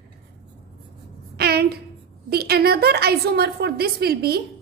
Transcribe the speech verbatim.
And the another isomer for this will be